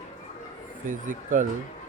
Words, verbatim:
physical